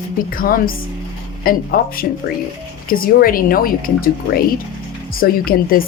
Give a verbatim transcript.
becomes an option for you because you already know you can do great. So you can decide